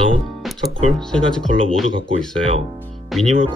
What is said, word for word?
차콜 세 가지 컬러 모두 갖고 있어요. 미니멀